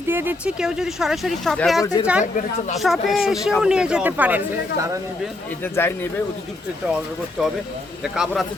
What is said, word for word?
দিয়ে দিচ্ছি, কেউ যদি সরাসরি শপে আসতে চান শপে এসেও নিয়ে যেতে পারেন। যারা নেবেন এটা যাই নেবে অতি দ্রুত অর্ডার করতে হবে। কাপড় আছে